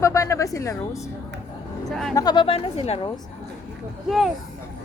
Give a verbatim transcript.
Nakababa na ba sila, Rose? Saan? Nakababa na sila, Rose? Yes.